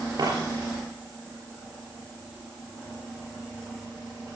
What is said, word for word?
(no speech)